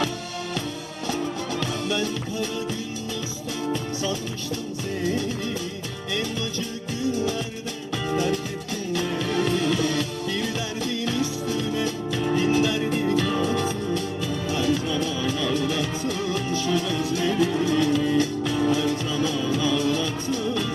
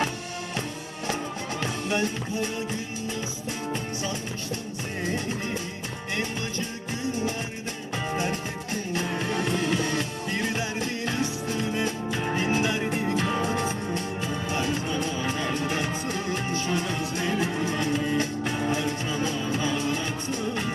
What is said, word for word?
Ben kara günlüste satmıştım seni, en acı günlerde terk ettin beni. Bir derdin üstüne bin derdi kattın, her zaman ağlattın şu gözlerimi.